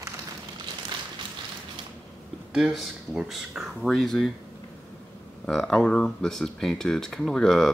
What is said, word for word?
Disc looks crazy. Uh, outer, this is painted kind of like a